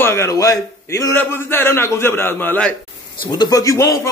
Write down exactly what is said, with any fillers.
I got a wife. And even though that pussy's nice, I'm not gonna jeopardize my life. So what the fuck you want from